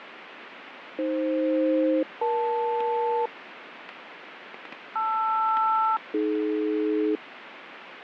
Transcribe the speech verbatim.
(no speech)